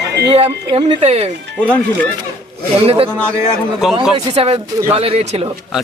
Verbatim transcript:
এমনিতে প্রধান ছিল, এমনিতে কংগ্রেস হিসাবে দলের এ ছিল।